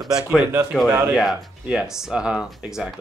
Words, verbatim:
Becky knew nothing about it. Yeah. Yes. Uh huh. Exactly.